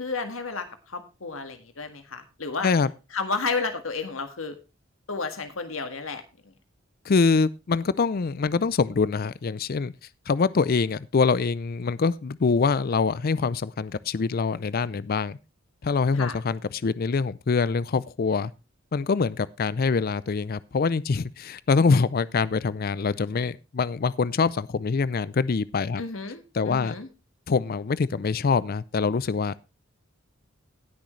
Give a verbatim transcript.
พื่อน ให้เวลากับครอบครัว อะไรอย่างงี้ด้วยไหมคะ? หรือว่ใาช่ครับ คำว่าให้เวลากับตัวเองของเรา คือตัวฉันคนเดียวเนี่ยแหละ อย่างเงี้ย คือมันก็ต้อง มันก็ต้องสมดุลนะครับ อย่างเช่น คำว่าตัวเองอะ ตัวเราเองมันก็ ด ดูว่าเราอะให้ความสำคัญกับชีวิตเราอะในด้านไหนบ้าง ถ้าเราให้คคว่ามสะ ำคัญกับชีวิตในเรื่องของเพื่อน เรื่องครอบครัว มันก็เหมือนกับการให้เวลาตัวเองครับ เพราะว่าจริง ๆ เราต้อง บอก ว่าการไปทำงานเราจะไม่ บาง บางคนชอบสังคมในที่ทำงานก็ดีไปครอัืบ อฮึ แต่ว่าอือฮึ ผมอะไม่ถึงกับไม่ชอบนะ แต่เรารู้สึกว่า